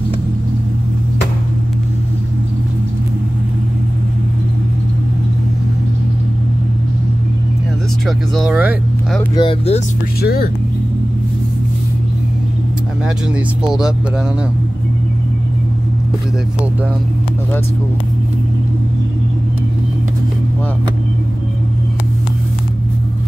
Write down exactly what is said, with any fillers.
Yeah, this truck is all right. I would drive this for sure. I imagine these fold up, but I don't know. Do they fold down? Oh, that's cool. Wow.